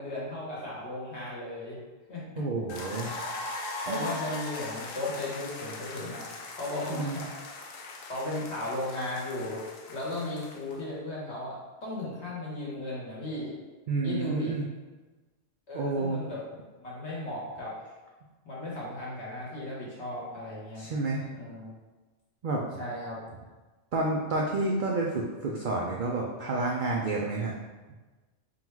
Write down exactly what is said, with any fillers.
เดือนเท่ากับสามโรงงานเลยโอ้โหเขาไม่ได้เหรียญโค้ชเองเขาบอกเขาเป็นสาวโรงงานอยู่แล้วก็มีครูที่เป็นเพื่อนเขาอ่ะต้องถึงขั้นมายืมเงินนะพี่นี่ดูดิเออมันแบบมันไม่เหมาะกับมันไม่สัมพันธ์กับหน้าที่รับผิดชอบอะไรเงี้ยใช่ไหมแบบใช่ครับตอนตอนที่ก็ไปฝึกฝึกสอนเนี่ยก็แบบพลังงานเยอะไหมฮะ